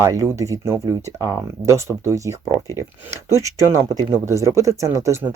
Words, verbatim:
люди відновлюють а, доступ до їх профілів. Тут що нам потрібно буде зробити, це натиснути